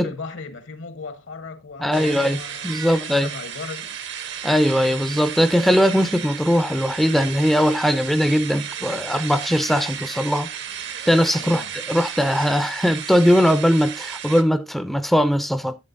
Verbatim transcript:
البحر يبقى فيه موج واتحرك ايوه ايوه وهطلع بالظبط ايوه. تبع البر دي. ايوه ايوه بالظبط، لكن خلي بالك مشكله مطروح الوحيده ان هي اول حاجه بعيده جدا، اربعتاشر ساعه عشان توصل لها. تلاقي نفسك رحت رحت بتقعد يومين عقبال ما عقبال ما تف- ما تفوق من السفر.